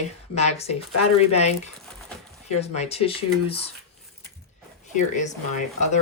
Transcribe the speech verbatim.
MagSafe battery bank. Here's my tissues. Here is my other